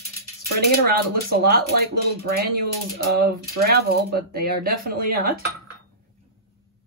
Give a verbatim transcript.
Spreading it around. It looks a lot like little granules of gravel, but they are definitely not.